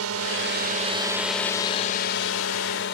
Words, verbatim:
(no speech)